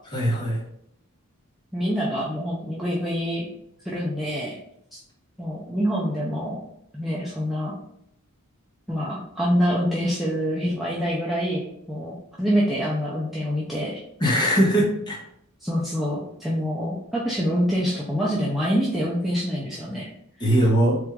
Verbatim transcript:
はいはい。みんながもう本当にグイグイするんで、もう日本でもね、そんな、まあ、あんな運転してる人はいないぐらい、もう初めてあんな運転を見て、そうそう。でも、タクシーの運転手とかマジで前見て運転しないんですよね。え、やば。